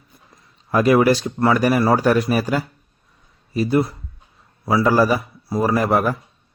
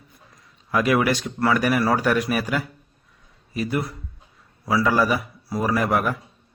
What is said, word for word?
ಹಾಗೆ video skip ಮಾಡ್ದೇನೆ ನೋಡ್ತಾ ಇರಿ ಸ್ನೇಹಿತರೆ. ಇದು ವಂಡರ್ಲಾದ ಮೂರನೇ ಭಾಗ.